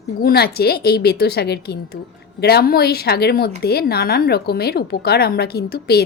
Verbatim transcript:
গুণ আছে এই বেতো শাকের। কিন্তু গ্রাম্য এই শাকের মধ্যে নানান রকমের উপকার আমরা কিন্তু পেয়ে